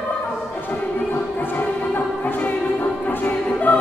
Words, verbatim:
(no speech)